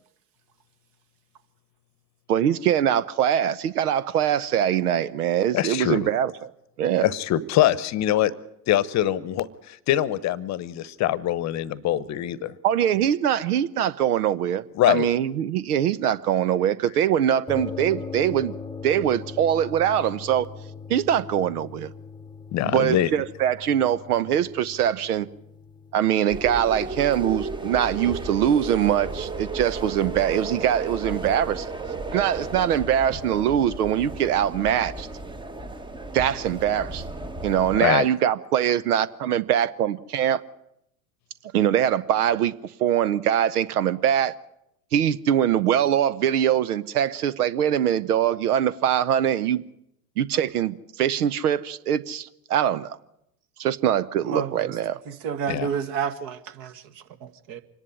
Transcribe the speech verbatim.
But he's getting outclassed. He got outclassed Saturday night, man. It's, it was true. embarrassing. Yeah, that's true. Plus, you know what? They also don't want they don't want that money to stop rolling into Boulder either. Oh yeah, he's not he's not going nowhere. Right. I mean, he, yeah, he's not going nowhere because they were nothing. They they would they would toilet without him. So he's not going nowhere. No, but it's they, just that, you know, from his perception, I mean, a guy like him who's not used to losing much, it just was embar- It was he got it was embarrassing. It's not it's not embarrassing to lose, but when you get outmatched, that's embarrassing. You know, now right. you got players not coming back from camp. You know, they had a bye week before and guys ain't coming back. He's doing the well-off videos in Texas. Like, wait a minute, dog. You're under five hundred and you you taking fishing trips. It's, I don't know. It's just not a good look well, right now. He still got to yeah. do his Aflac commercials. Come on, kid.